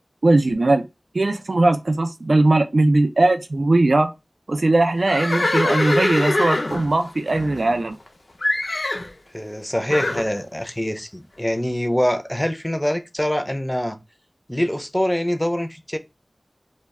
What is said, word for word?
والجمال هي ليست مجرد قصص، بل مر- من مرآة هوية وسلاح ناعم يمكن أن يغير صورة الأمة في أي من العالم. صحيح أخي ياسين، يعني وهل في نظرك ترى أن للأسطورة يعني دور في التاريخ؟